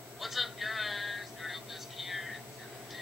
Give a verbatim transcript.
What's up, guys?